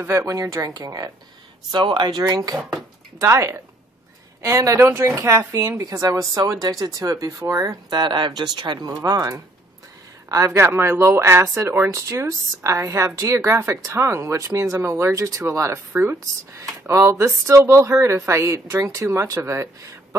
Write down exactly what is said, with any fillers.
of it when you're drinking it. So I drink diet. And I don't drink caffeine because I was so addicted to it before that I've just tried to move on. I've got my low acid orange juice. I have geographic tongue, which means I'm allergic to a lot of fruits. Well, this still will hurt if I eat, drink too much of it.